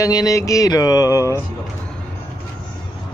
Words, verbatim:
Yang ini iki lho.